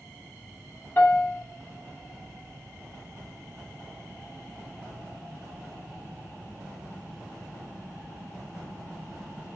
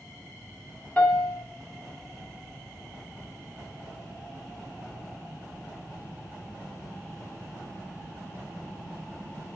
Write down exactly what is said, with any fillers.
(no speech)